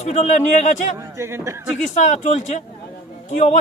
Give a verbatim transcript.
হসপিটালে নিয়ে গেছে, চিকিৎসা চলছে। কি অবস্থা